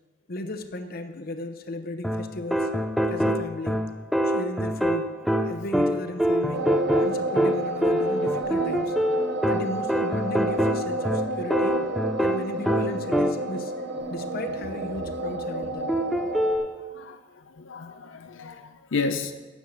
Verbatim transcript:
Let us spend time together celebrating festivals as a family, sharing their food, helping each other in farming, and supporting one another during difficult times. That emotional bonding gives a sense of security that many people in cities miss despite having huge crowds around them. Yes.